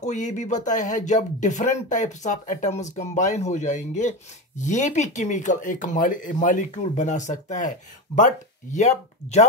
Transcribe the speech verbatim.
आपको ये भी बताया है जब different types of atoms combine हो जाएंगे ये भी केमिकल एक मॉलिक्यूल बना सकता है। बट यह जब